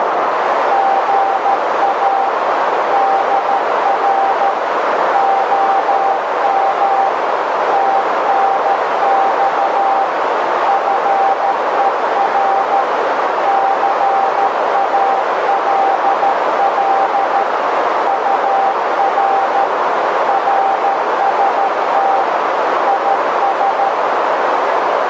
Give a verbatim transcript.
(no speech)